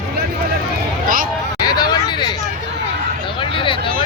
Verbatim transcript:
दवळली रे दवळली रे दवळ